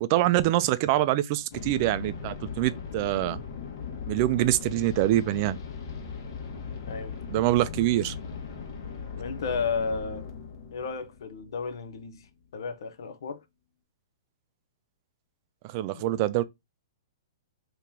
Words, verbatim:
وطبعا نادي النصر اكيد عرض عليه فلوس كتير، يعني بتاع ثلاثمية مليون جنيه استرليني تقريبا يعني. ايوه ده مبلغ كبير. انت ايه رايك في الدوري الانجليزي؟ تابعت اخر الاخبار؟ اخر الاخبار بتاع الدوري